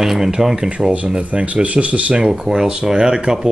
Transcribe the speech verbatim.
and tone controls in the thing, so it's just a single coil. So I had a couple